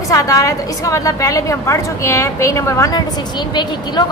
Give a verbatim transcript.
साथ आ रहा है, तो इसका मतलब पहले भी हम पढ़ चुके हैं page number one hundred sixteen पे कि किलो